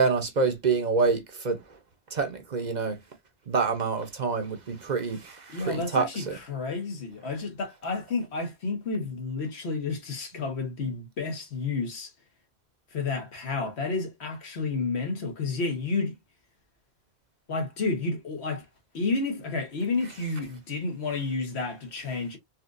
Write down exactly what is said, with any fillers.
And I suppose being awake for technically, you know, that amount of time would be pretty, pretty yeah, that's taxing. Actually crazy. I just, that, I think, I think we've literally just discovered the best use for that power. That is actually mental. Because yeah, you'd, like, dude, you'd like even if okay, even if you didn't want to use that to change